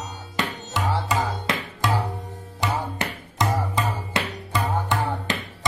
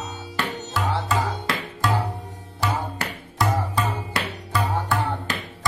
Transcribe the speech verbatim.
(no speech)